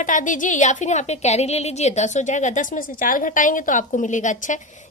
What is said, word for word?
हटा दीजिए या फिर यहाँ पे कैरी ले लीजिए, दस हो जाएगा। दस में से चार घटाएंगे तो आपको मिलेगा छह।